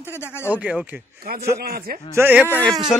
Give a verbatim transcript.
okay okay so